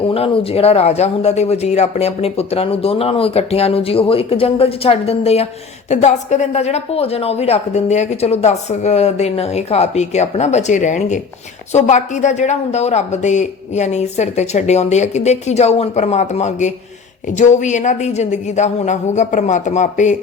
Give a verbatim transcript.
ਉਹਨਾਂ ਨੂੰ ਜਿਹੜਾ ਰਾਜਾ ਹੁੰਦਾ ਤੇ ਵਜ਼ੀਰ ਆਪਣੇ ਆਪਣੇ ਪੁੱਤਰਾਂ ਨੂੰ ਦੋਨਾਂ ਨੂੰ ਇਕੱਠਿਆਂ ਨੂੰ ਜੀ ਉਹ ਇੱਕ ਜੰਗਲ 'ਚ ਛੱਡ ਦਿੰਦੇ ਆ ਤੇ ਦਸ ਕੁ ਦਿਨ ਦਾ ਜਿਹੜਾ ਭੋਜਨ ਉਹ ਵੀ ਰੱਖ ਦਿੰਦੇ ਆ ਕਿ ਚਲੋ ਦਸ ਦਿਨ ਇਹ ਖਾ ਪੀ ਕੇ ਆਪਣਾ ਬਚੇ ਰਹਿਣਗੇ। ਸੋ ਬਾਕੀ ਦਾ ਜਿਹੜਾ ਹੁੰਦਾ ਉਹ ਰੱਬ ਦੇ ਯਾਨੀ ਸਿਰ ਤੇ ਛੱਡੇ ਆਉਂਦੇ ਆ ਕਿ ਦੇਖੀ ਜਾਊ ਹੁਣ ਪਰਮਾਤਮਾ ਅੱਗੇ ਜੋ ਵੀ ਇਹਨਾਂ ਦੀ ਜ਼ਿੰਦਗੀ ਦਾ ਹੋਣਾ ਹੋਊਗਾ, ਪਰਮਾਤਮਾ ਆਪੇ